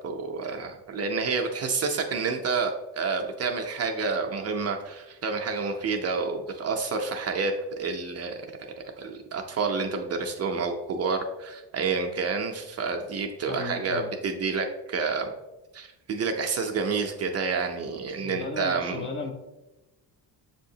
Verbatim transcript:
و- لأن هي بتحسسك إن أنت آه، بتعمل حاجة مهمة، بتعمل حاجة مفيدة وبتأثر في حياة ال- الأطفال اللي أنت بتدرس لهم أو الكبار أيا كان. فدي بتبقى ايوه حاجة فاهم. بتدي لك بتدي لك إحساس جميل كده، يعني إن أنت. شغلانه شغلانه